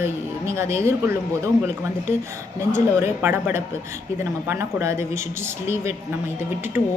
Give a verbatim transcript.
நீங்கள் அதை எதிர்கொள்ளும் போது உங்களுக்கு வந்துட்டு நெஞ்சில் ஒரே படபடப்பு, இது நம்ம பண்ணக்கூடாது, we should just leave it, நம்ம இதை விட்டுட்டு